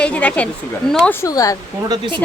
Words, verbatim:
এই যে দেখেন নো সুগার কোনোটাতে